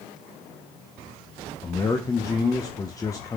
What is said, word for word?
American Genius was just coming.